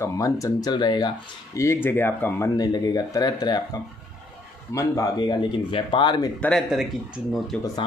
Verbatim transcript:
आपका मन चंचल रहेगा, एक जगह आपका मन नहीं लगेगा, तरह तरह आपका मन भागेगा। लेकिन व्यापार में तरह तरह की चुनौतियों का